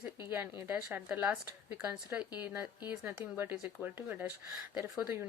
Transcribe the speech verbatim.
E and E dash. At the last we consider E, E is nothing but is equal to E dash. Therefore the unit